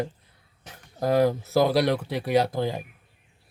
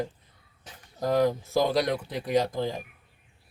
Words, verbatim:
Ee, sorguları kote kaya toyay.